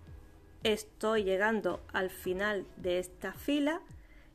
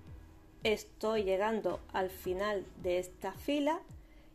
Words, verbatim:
estoy llegando al final de esta fila